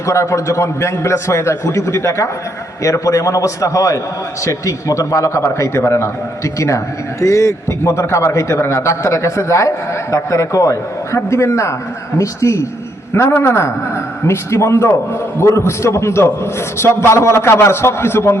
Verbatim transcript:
করার পর যখন ব্যাংক ব্যালেন্স হয়ে যায় কোটি কোটি টাকা, এরপর এমন অবস্থা হয় সে ঠিক মতন ভালো খাবার খাইতে পারে না, ঠিক কিনা? ঠিক ঠিক মতন খাবার খাইতে পারে না। ডাক্তারের কাছে যায়, ডাক্তারে কয় হাত দিবেন না, মিষ্টি না না না না মিষ্টি বন্ধ, গরুর গোশত বন্ধ, সব ভালো ভালো খাবার সব কিছু বন্ধ।